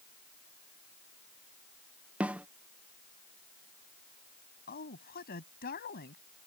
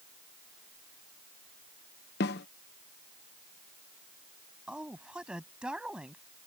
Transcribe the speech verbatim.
Oh, what a darling!